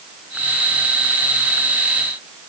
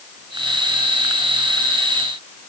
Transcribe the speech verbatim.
(no speech)